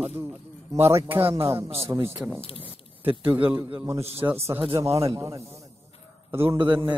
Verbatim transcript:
മറക്കാൻ നാം ശ്രമിക്കണം. തെറ്റുകൾ മനുഷ്യ സഹജമാണല്ലോ. അതുകൊണ്ട് തന്നെ